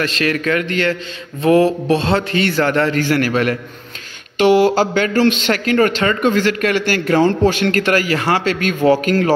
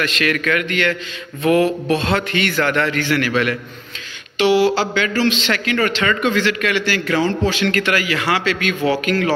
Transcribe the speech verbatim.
Share कर दिया है वो बहुत ही ज़्यादा रीज़नेबल है। तो अब बेडरूम सेकंड और थर्ड को विज़िट कर लेते हैं। ग्राउंड पोर्शन की तरह यहाँ पे भी वॉकिंग